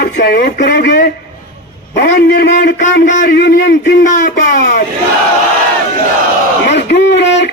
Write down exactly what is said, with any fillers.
सहयोग करोगे। भवन निर्माण कामगार यूनियन जिंदाबाद, मजदूर और